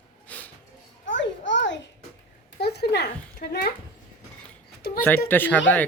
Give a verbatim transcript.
চারটা সাদা